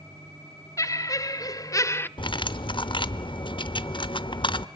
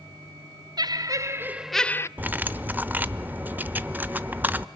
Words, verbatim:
(no speech)